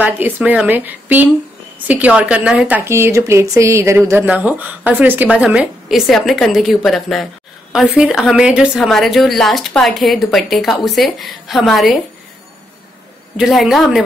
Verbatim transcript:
बाद इसमें हमें पिन सिक्योर करना है ताकि ये जो प्लेट से ये इधर उधर ना हो, और फिर उसके बाद हमें इसे अपने कंधे के ऊपर रखना है। और फिर हमें जो हमारा जो लास्ट पार्ट है दुपट्टे का, उसे हमारे जो लहंगा हमने